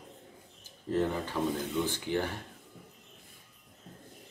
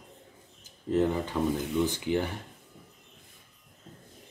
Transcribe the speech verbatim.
ये नट हमने लूज किया है।